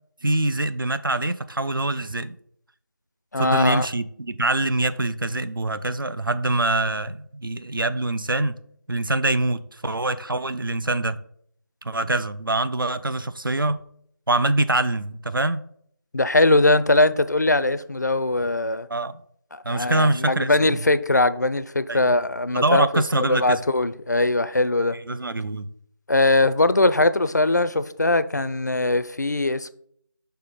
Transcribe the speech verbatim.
في ذئب مات عليه فتحول هو للذئب. فضل آه. يمشي يتعلم ياكل كذئب وهكذا لحد ما ي- يقابله انسان، الانسان ده يموت فهو يتحول للانسان ده، وهكذا بقى عنده بقى كذا شخصية وعمال بيتعلم. انت فاهم؟ ده حلو ده، انت لا انت تقول لي على اسمه ده و اه انا مش كده، انا مش آه، فاكر عجباني اسمه. الفكرة عجباني الفكرة. ايوه اما ادور على تعرف القصة اسمه واجيب لك اسمه. ابعتهولي. ايوه حلو ده. أيوة، لازم اجيبه لك. آه برضو الحاجات القصيرة اللي انا شفتها كان آه، في اسم